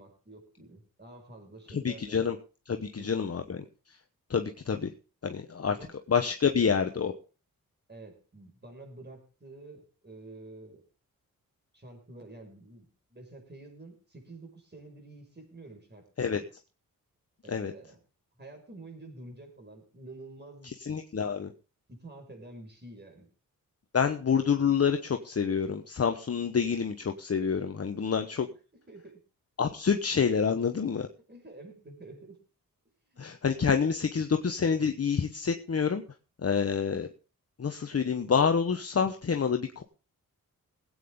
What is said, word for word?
Yok gibi. Daha fazla Tabii ki şeyler de canım. Tabii ki canım abi. Hani, tabii ki tabii. Hani artık başka bir yerde o. evet, bana bıraktığı e, şarkılar yani mesela Feyyaz'ın sekiz dokuz senedir iyi hissetmiyorum şarkısı. Evet. E, Evet. Hayatım boyunca duracak olan inanılmaz Kesinlikle abi. hitap eden bir şey yani. Ben Burdurluları çok seviyorum. Samsunlu değilimi çok seviyorum. Hani bunlar çok absürt şeyler, anladın mı? Evet, evet. Hani kendimi sekiz dokuz senedir iyi hissetmiyorum. Ee, nasıl söyleyeyim? Varoluşsal temalı bir